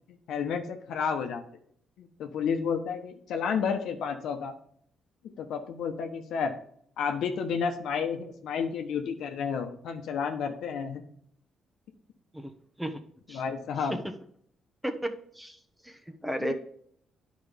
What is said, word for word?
Helmet से खराब हो जाते थे। तो पुलिस बोलता है कि चालान भर फिर पाँच सौ का। तो पप्पू बोलता है कि सर आप भी तो बिना स्माइल स्माइल की ड्यूटी कर रहे हो, हम चालान भरते हैं। भाई साहब अरे